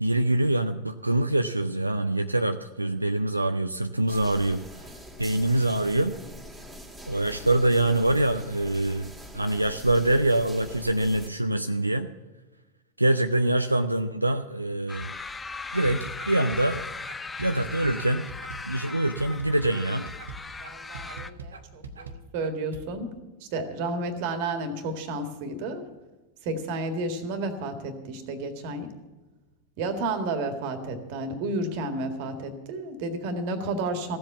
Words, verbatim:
Yeri geliyor yani bıkkınlık yaşıyoruz ya. Hani yeter artık diyoruz. Belimiz ağrıyor, sırtımız ağrıyor, beynimiz ağrıyor. O yaşları da yani var ya, e, hani yaşlılar der ya Allah kimse beline düşürmesin diye. Gerçekten yaşlandığında e, direkt bir anda yatakta uyurken, uyurken gidecek yani. Söylüyorsun. İşte rahmetli anneannem çok şanslıydı. seksen yedi yaşında vefat etti işte geçen yıl. Yatağında vefat etti. Hani uyurken vefat etti. Dedik hani ne kadar şanslı.